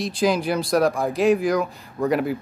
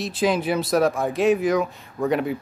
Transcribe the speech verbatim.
keychain gym setup I gave you. We're going to be